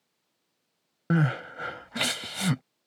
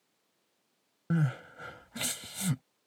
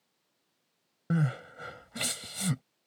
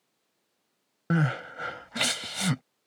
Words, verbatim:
(no speech)